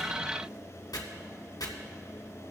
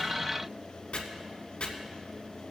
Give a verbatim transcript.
(no speech)